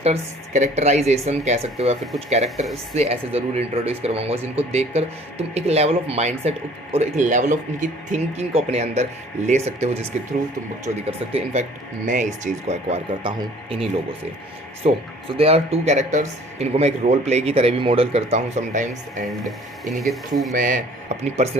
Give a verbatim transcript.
Characterisation कह सकते हो या फिर कुछ कैरेक्टर से ऐसे ज़रूर इंट्रोड्यूस करवाऊंगा जिनको देखकर तुम एक लेवल ऑफ माइंडसेट और एक लेवल ऑफ इनकी थिंकिंग को अपने अंदर ले सकते हो, जिसके थ्रू तुम बकचोदी कर सकते हो। इनफैक्ट मैं इस चीज़ को एक्वायर करता हूँ इन्हीं लोगों से। सो सो दे आर टू कैरेक्टर्स, इनको मैं एक रोल प्ले की तरह भी मॉडल करता हूँ समटाइम्स, एंड इन्हीं के थ्रू मैं अपनी पर्सनल